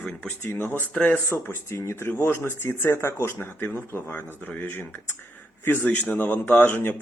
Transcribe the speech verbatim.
Рівень постійного стресу, постійні тривожності, і це також негативно впливає на здоров'я жінки. Фізичне навантаження